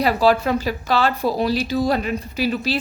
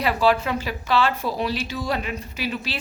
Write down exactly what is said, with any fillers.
We have got from Flipkart for only two hundred fifteen rupees.